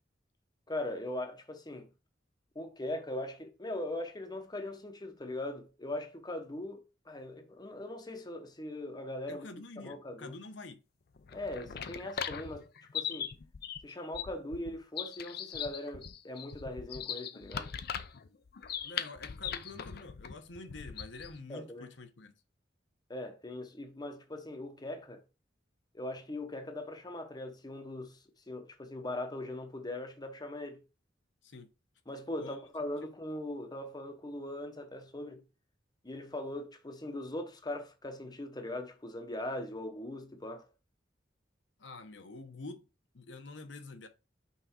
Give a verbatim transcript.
Cara, eu acho, tipo assim, o Keka, eu acho que. Meu, eu acho que eles não ficariam sentido, tá ligado? Eu acho que o Cadu. Ah, eu, eu não eu não sei se, eu- se a É galera que o Cadu vai não chamar o iria. O Cadu Cadu. não vai ir. É, tem essa também, mas, tipo assim, se chamar o Cadu e ele fosse, eu não sei se a galera é muito da resenha com ele, tá ligado? Não, é que o Cadu, o Cadu não. Eu gosto muito dele, mas ele é É, muito também. politicamente correto. É, tem isso. E, mas, tipo assim, o Keka, eu acho que o Keka dá pra chamar, tá ligado? Se um dos. Se, tipo assim, o Barata ou o G não puder, eu acho que dá pra chamar ele. Sim. Mas, pô, eu tava Ô, falando com, o- eu tava falando com o Luan antes até sobre. E ele falou, tipo assim, dos outros caras ficar sentido, tá ligado? Tipo, o Zambiase, o Augusto e pá. ah, meu, o Guto. Eu não lembrei do Zambiá.